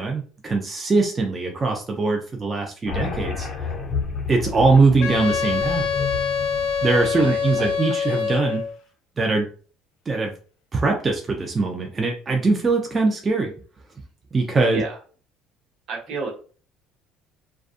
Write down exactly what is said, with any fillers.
consistently across the board for the last few decades, it's all moving down the same path. There are certain things that each have done that are that have prepped us for this moment, and it, I do feel it's kind of scary because yeah, I feel